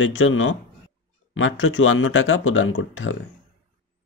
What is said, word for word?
এর জন্য মাত্র চুয়ান্ন টাকা প্রদান করতে হবে।